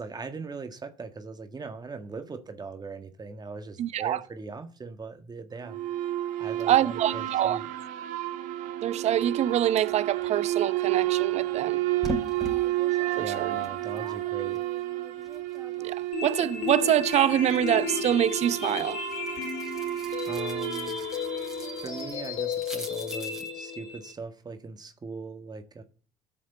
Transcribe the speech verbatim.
Like, I didn't really expect that 'cause I was like, you know, I didn't live with the dog or anything, I was just there Yeah. pretty often, but the yeah, I thought I that love was fun. dogs. They're so you can really make, like, a personal connection with them. For Yeah, sure. no, dogs are great. Yeah. What's a what's a childhood memory that still makes you smile? Um, for me, I guess it's, like, all the stupid stuff, like, in school, like, uh